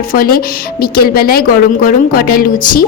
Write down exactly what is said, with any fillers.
ফলে বিকেলবেলায় গরম গরম কটা লুচি